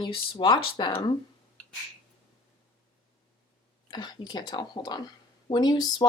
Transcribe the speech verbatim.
You swatch them. Ugh, you can't tell, hold on. When you swatch